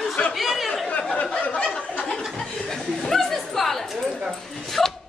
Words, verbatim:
Верили? Разные стволы.